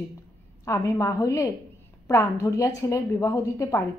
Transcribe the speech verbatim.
आमी मा हইले प्राण धरिया छेलेर विवाह दिते पारी